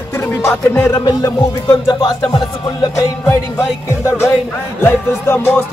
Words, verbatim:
திரும்பி பார்க்க நேரம் இல்ல மூவி கொஞ்சம் ஃபாஸ்டா மனசுக்குள்ள pain riding bike in the rain life is the most